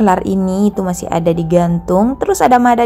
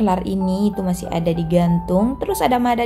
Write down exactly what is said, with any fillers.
Ular ini itu masih ada digantung, terus ada Mada